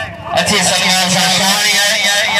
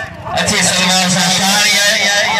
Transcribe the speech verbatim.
अच्छी सही